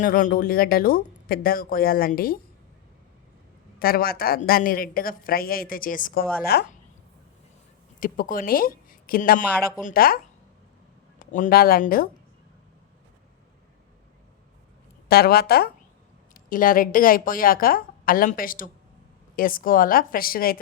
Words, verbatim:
రెండు ఉల్లిగడ్డలు పెద్దగా కొయ్యాలండి. తర్వాత దాన్ని రెడ్గా ఫ్రై అయితే చేసుకోవాలా. తిప్పుకొని కింద మాడకుండా ఉండాలండి. తర్వాత ఇలా రెడ్గా అయిపోయాక అల్లం పేస్ట్ వేసుకోవాలా. ఫ్రెష్గా అయితే